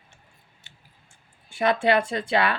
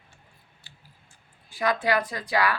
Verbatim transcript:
সাথে আছে চা।